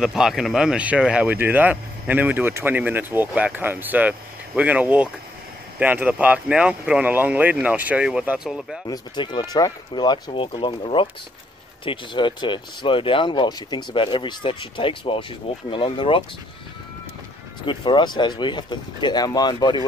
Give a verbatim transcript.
the park in a moment and show how we do that, and then we do a twenty minutes walk back home. So we're going to walk down to the park now, put on a long lead, and I'll show you what that's all about. On this particular track, we like to walk along the rocks. Teaches her to slow down while she thinks about every step she takes while she's walking along the rocks. It's good for us as we have to get our mind body